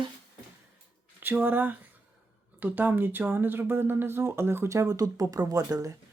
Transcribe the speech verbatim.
вчора, то там нічого не зробили на низу, але хоча б тут попроводили.